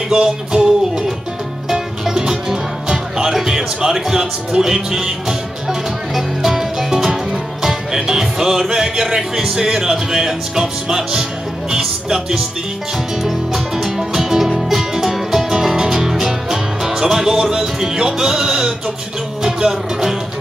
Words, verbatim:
Gång på arbetsmarknadspolitik, en i förväg regisserad vänskapsmatch i statistik. Så man går väl till jobbet och knotar